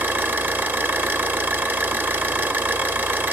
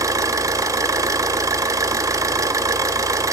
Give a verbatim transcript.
(no speech)